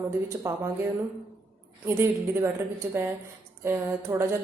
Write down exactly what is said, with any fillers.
ਉਹਦੇ ਵਿੱਚ ਪਾਵਾਂਗੇ ਉਹਨੂੰ। ਇਹਦੇ ਇਡਲੀ ਦੇ ਬੈਟਰ ਵਿੱਚ ਮੈਂ ਥੋੜਾ ਜਿਹਾ